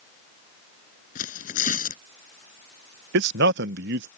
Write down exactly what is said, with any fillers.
It's nothing to you.